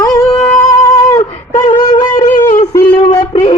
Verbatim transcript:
కలువరి సిలువ ప్రేమ